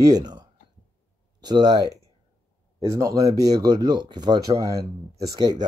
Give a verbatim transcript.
You know. So, like, it's not going to be a good look if I try and escape that